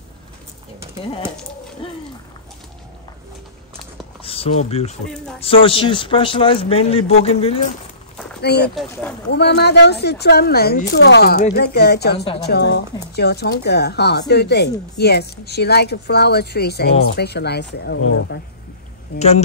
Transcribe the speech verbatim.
So beautiful. So she specialized mainly bougainvillea? 那吴妈妈都是专门做那个九九九重葛哈，对不对 ？Yes, she liked flower trees and specialized. Oh.